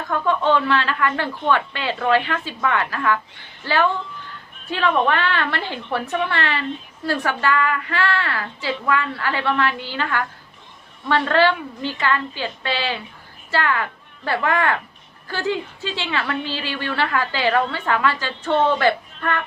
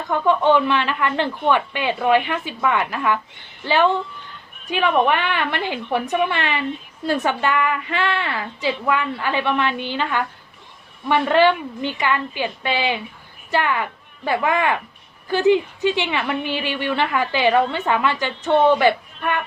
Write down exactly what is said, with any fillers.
เขาก็โอนมานะคะหนึ่งขวดแปดร้อยห้าสิบบาทนะคะแล้วที่เราบอกว่ามันเห็นผลสักประมาณหนึ่งสัปดาห์ห้าเจ็ดวันอะไรประมาณนี้นะคะมันเริ่มมีการเปลี่ยนแปลงจากแบบว่าคือที่ที่จริงอ่ะมันมีรีวิวนะคะแต่เราไม่สามารถจะโชว์แบบภาพ